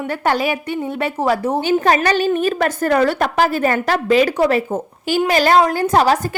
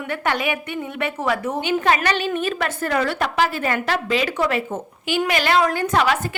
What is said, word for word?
ಮುಂದೆ ತಲೆ ಎತ್ತಿ ನಿಲ್ಬೇಕು. ವಧು, ನಿನ್ ಕಣ್ಣಲ್ಲಿ ನೀರ್ ಬರ್ಸಿರೋಳು ತಪ್ಪಾಗಿದೆ ಅಂತ ಬೇಡ್ಕೋಬೇಕು. ಇನ್ಮೇಲೆ ಅವಳು ನಿನ್ ಸವಾಸಕ್ಕೆ